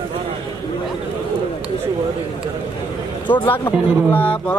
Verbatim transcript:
चोट लाग्न